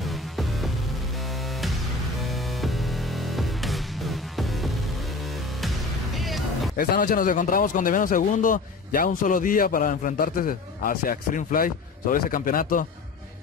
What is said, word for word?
Esta noche nos encontramos con Demiano Segundo, ya un solo día para enfrentarte hacia Extreme Fly sobre ese campeonato.